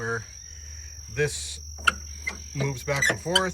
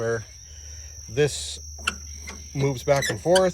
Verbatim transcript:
where this moves back and forth.